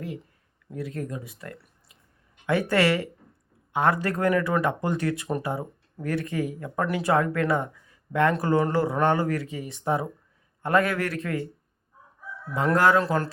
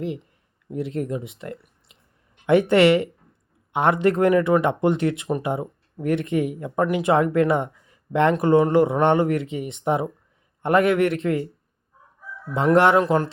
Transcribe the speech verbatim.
వీరికి గడుస్తాయి. అయితే ఆర్థికమైనటువంటి అప్పులు తీర్చుకుంటారు. వీరికి ఎప్పటి నుంచో ఆగిపోయిన బ్యాంకు లోన్లు రుణాలు వీరికి ఇస్తారు. అలాగే వీరికి బంగారం కొంత